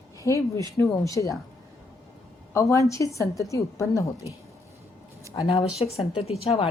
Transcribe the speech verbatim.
हे विष्णू वंशजा, अवांछित संतती उत्पन्न होते. अनावश्यक संततीच्या वाढ